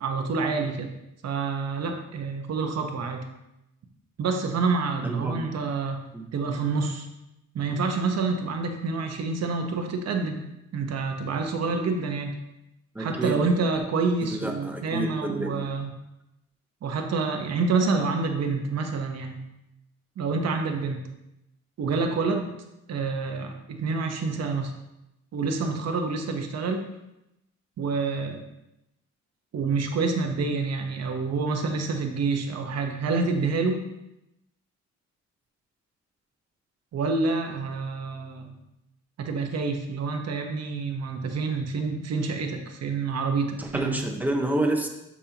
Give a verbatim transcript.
على طول عالي كده، فلا آه، خد الخطوة عادي. بس فأنا مع اللي هو أنت تبقى في النص. ما ينفعش مثلا تبقى عندك اتنين وعشرين سنة وتروح تتقدم، أنت تبقى عيل صغير جدا يعني. حتى لو اكيد. أنت كويس لا اكيد وقامة و... بدري. وحتى يعني أنت مثلا لو عندك بنت مثلا يعني، لو أنت عندك بنت وجالك ولد آه اتنين وعشرين سنة مثلا، ولسه متخرج ولسه بيشتغل و... ومش كويس ماديا يعني، أو هو مثلا لسه في الجيش أو حاجة، هل هتديها له ولا ه... هتبقى خايف اللي هو أنت يا ابني، ما أنت فين فين فين شقتك، فين عربيتك؟ انا مش هتكلم ان هو لسه